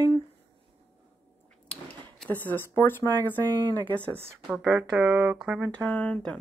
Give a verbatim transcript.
This is a sports magazine. I guess it's Roberto Clementine. Don't